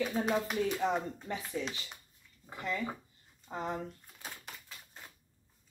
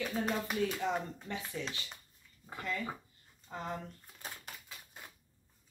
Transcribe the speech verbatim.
getting a lovely um, message, okay? Um,